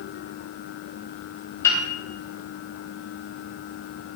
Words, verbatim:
(no speech)